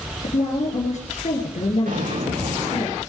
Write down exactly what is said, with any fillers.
One almost traded the remembrance.